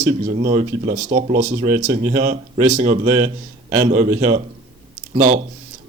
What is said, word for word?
because I know people have stop losses rating here, resting over there, and over here. Now,